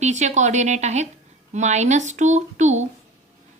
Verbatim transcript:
पीचे कोऑर्डिनेट आहेत minus two to